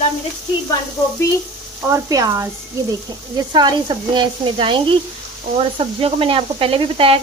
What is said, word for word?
मिर्ची, बंद गोभी और प्याज, ये देखें ये सारी सब्जियां इसमें जाएंगी। और सब्जियों को मैंने आपको पहले भी बताया